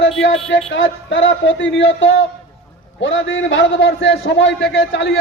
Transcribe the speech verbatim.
যে কাজ তারা প্রতিনিয়ত পরাধীন ভারতবর্ষের সময় থেকে চালিয়ে